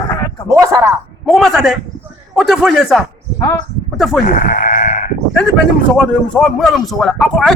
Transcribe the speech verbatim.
mɔgɔ sara mɔgɔ ma sa dɛ o tɛ foyi ye sa o tɛ foyi ye e ni bɛn ni musokɔrɔba dɔ ye musokɔrɔba mun bɛ musokɔrɔba la a ko